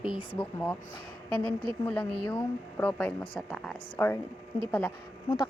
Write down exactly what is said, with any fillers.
Facebook mo. And then, click mo lang yung profile mo sa taas. Or, hindi pala, pumunta